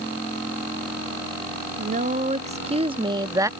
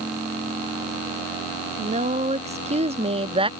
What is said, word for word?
No, excuse me, that